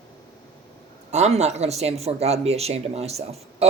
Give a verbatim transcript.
I'm not going to stand before God and be ashamed of myself. Oh,